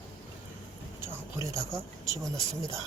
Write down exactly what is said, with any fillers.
자, 볼에다가 집어넣습니다.